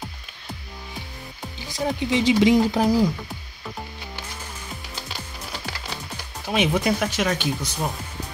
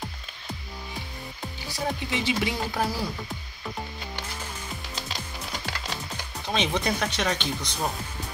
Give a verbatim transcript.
O que será que veio de brinde pra mim? Calma aí, vou tentar tirar aqui, pessoal.